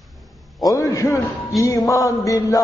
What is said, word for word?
Onun için iman billah